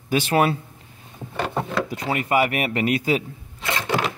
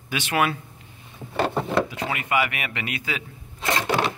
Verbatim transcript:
This one, the twenty-five amp beneath it,